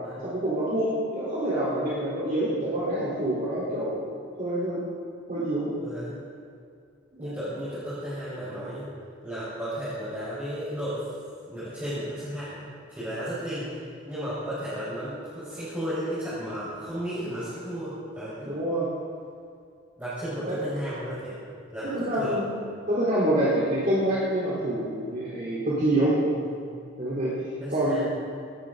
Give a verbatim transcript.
trong cùng nó thua, kiểu không thể nào khẳng định là đội yếu được giống hai cầu thủ nó kiểu hơi hơi hơi yếu. Đấy. Như kiểu như kiểu Tottenham bạn nói nhá, là có thể nó đá với đội ph- nửa trên nửa trên hạng thì nó đá rất linh, nhưng mà có thể là nó sẽ thua những cái trận mà không nghĩ là nó sẽ thua. Đấy. Đúng rồi. Đặc trưng của Tottenham nó là thế, là nó thất thường. Tottenham Tottenham mùa này kiểu thấy công mạnh nhưng mà thủ thì lại cực kỳ yếu, thế thế. Còn West Ham.